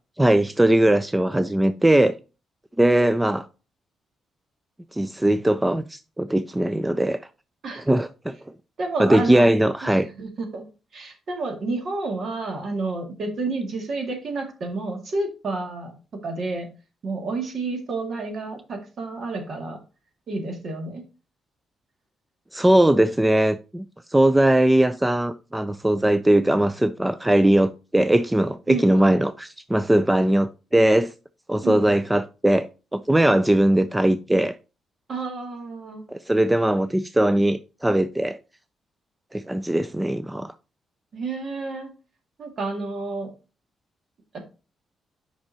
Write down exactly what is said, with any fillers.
はい、一人暮らしを始めて、で、まあ、自炊とかはちょっとできないので、でまあ、も、出あの、来合いの、はい。でも日本はあの別に自炊できなくてもスーパーとかでもう美味しい惣菜がたくさんあるからいいですよね。そうですね。惣菜屋さん、あの、惣菜というか、まあ、スーパー帰り寄って、駅の、駅のうん。前の、まあ、スーパーに寄って、お惣うん。菜買って、お米は自分で炊いて、ああ、それでまあもう適当に食べてって感じですね、今は。へえ。なんかあの、